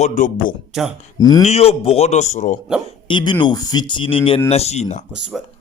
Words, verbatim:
dɔ bɔ n'i y'o bɔgɔ dɔ sɔrɔ i bi n'o fitinin kɛ nasi in na